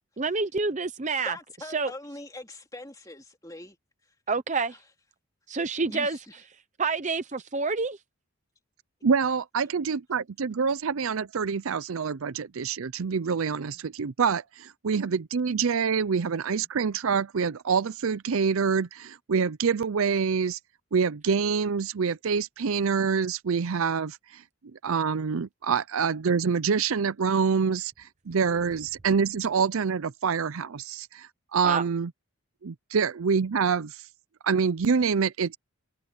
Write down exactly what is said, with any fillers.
let me do this math. That's her so only expenses, Lee. Okay. So she does Pi Day for forty? Well, I can do, the girls have me on a thirty thousand dollars budget this year, to be really honest with you. But we have a D J, we have an ice cream truck, we have all the food catered, we have giveaways, we have games, we have face painters, we have, um, uh, uh, there's a magician that roams, there's, and this is all done at a firehouse. Wow. Um, there, we have, I mean, you name it, it's